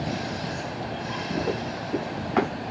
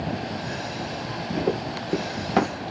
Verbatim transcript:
(no speech)